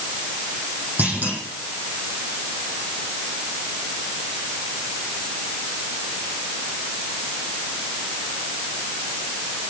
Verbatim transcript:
(no speech)